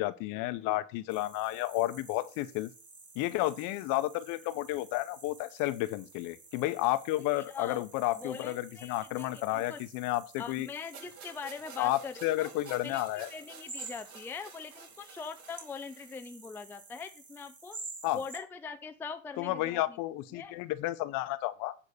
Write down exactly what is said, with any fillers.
जाती हैं, लाठी चलाना या और भी बहुत सी स्किल्स, ये क्या होती है, ज्यादातर जो इनका मोटिव होता है ना वो होता है सेल्फ डिफेंस के लिए, कि भाई आपके ऊपर अच्छा, अगर ऊपर आपके ऊपर बोले अगर किसी ने आक्रमण करा या बिल्कुल। किसी ने आपसे अब कोई मैं जिसके बारे में बात कर रही आपसे अगर हूँ कोई उसको लड़ने आ रहा मिलिट्री है। ट्रेनिंग ही दी जाती है वो, लेकिन उसको शॉर्ट टर्म वॉलेंट्री ट्रेनिंग बोला जाता है, जिसमें आपको हाँ, बॉर्डर पे जाके सर्व तो करने मैं की वही जरूरत नहीं आपको होती उसी है। के ही डिफरेंस समझाना चाहूंगा